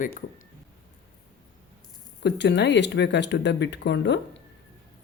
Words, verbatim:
ಬೇಕು. ಕುಚ್ಚನ್ನು ಎಷ್ಟು ಬೇಕು ಅಷ್ಟು ಉದ್ದ ಬಿಟ್ಕೊಂಡು